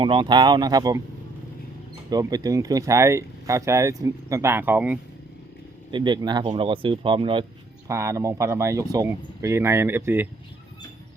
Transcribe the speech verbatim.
รองเท้านะครับผมรวมไปถึงเครื่องใช้ข้าวใช้ต่างๆของเด็กๆนะครับผมเราก็ซื้อพร้อมแล้วพาน้ำมงพารามัยยกทรงไปใน เอฟ ซี